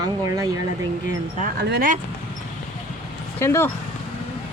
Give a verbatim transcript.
ಸಾಂಗ್ಗಳನ್ನ ಹೇಳೋದು ಹೆಂಗೆ ಅಂತ ಅಲ್ವೇನೆ ಚಂದು?